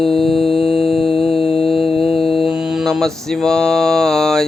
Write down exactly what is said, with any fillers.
ఓం నమః శివాయ.